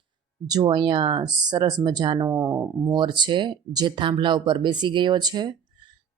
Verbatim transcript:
જો અહીંયા સરસ મજાનો મોર છે જે થાંભલા ઉપર બેસી ગયો છે